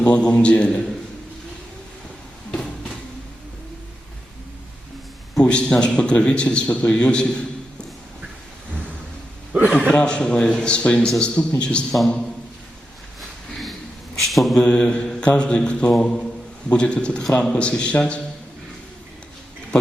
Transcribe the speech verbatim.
번红姐пусть наш покровитель, святой Иосиф, упрашивает своим заступничеством, чтобы каждый, кто будет этот храм посещать,